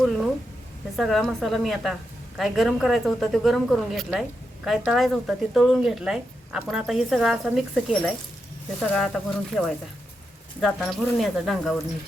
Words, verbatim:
बोलू हे सगळा मसाला मी आता काय गरम करायचा होता तो गरम करून घेतलाय, काय तळायचा होता ते तळून घेतलाय. आपण आता हे सगळं असा मिक्स केलाय. ते सगळं आता भरून ठेवायचा, जाताना भरून यायचा डांगावर नीट.